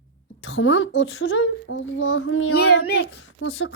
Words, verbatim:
Tamam oturun. Allah'ım ya. Yemek. Nasıl